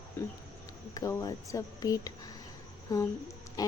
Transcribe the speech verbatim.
गव्हाचं पीठ